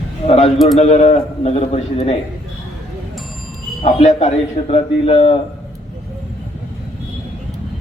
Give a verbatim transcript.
राजगुरुनगर नगर परिषदेने आपल्या कार्यक्षेत्रातील